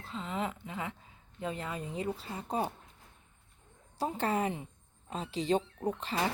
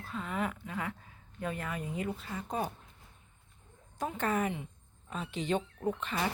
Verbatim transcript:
ลูกค้านะคะยาวๆอย่างนี้ลูกค้าก็ต้องการกี่ยกลูกค้า